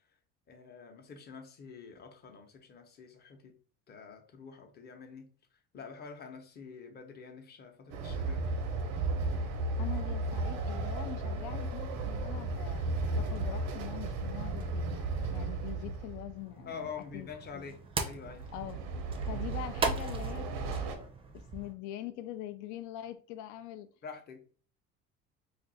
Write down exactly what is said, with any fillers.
آه، ما اسيبش نفسي اتخن، او ما اسيبش نفسي صحتي ت- تروح او تضيع مني. لا، بحاول الحق نفسي بدري يعني في ش- فترة الشباب. انا اللي صحيح اللي هو مشجعني في حته ان انا ب- باخد راحتي، ان انا مش ان انا بي- يعني بيزيد في الوزن اه اه، ما اكل بيبانش كتير. عليك، ايوه ايوه. اه، فدي بقى الحاجه اللي هي مدياني كده زي جرين لايت كده اعمل. براحتك.